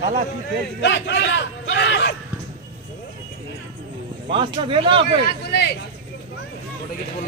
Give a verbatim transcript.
पांचটা দে না ওকে ওটা কি